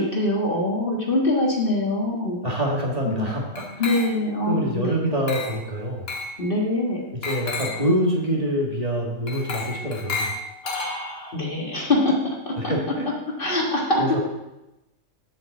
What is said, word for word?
좋대요. 어 좋은 데 가시네요. 아 음. 감사합니다. 네. 또 아 이제 네. 여름이다 보니까요. 네. 이제 약간 보여주기를 위한 옷을 좀 입고 싶더라고요. 네. 네. 그래서